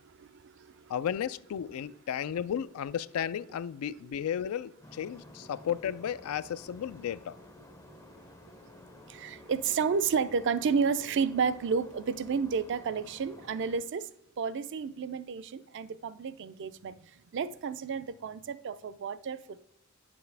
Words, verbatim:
Awareness to intangible understanding and be- behavioral change supported by accessible data. It sounds like a continuous feedback loop between data collection, analysis, policy implementation, and public engagement. Let's consider the concept of a water footprint.